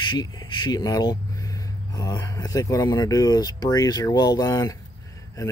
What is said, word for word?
sheet sheet metal. Uh, I think what I'm going to do is braze or weld on